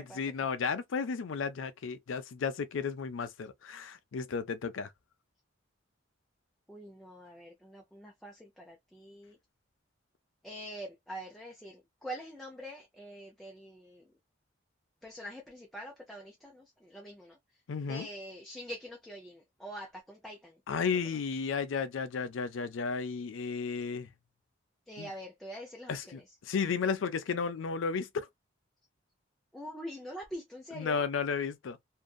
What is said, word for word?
Sí, no, ya no puedes disimular, ya que ya, ya sé que eres muy máster. Listo, te toca. Uy, no, a ver, una, una fácil para ti. Eh, a ver, te voy a decir, ¿cuál es el nombre eh, del personaje principal o protagonista? ¿No? Lo mismo, ¿no? Ujú. De Shingeki no Kyojin o Attack on Titan, como lo conozco. Ay, ay, ay, ay, ay, ay, ay, ay, eh... Eh, a ver, te voy a decir las es que- opciones. Sí, dímelas porque es que no, no lo he visto. Uy, ¿no lo has visto? ¿En No, serio? no lo he visto.